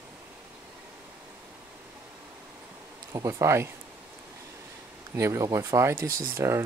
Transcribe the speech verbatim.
zero point five, enable zero point five. This is the